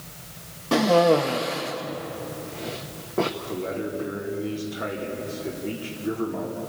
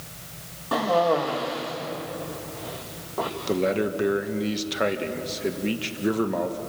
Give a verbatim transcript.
The letter bearing these tidings had reached Rivermouth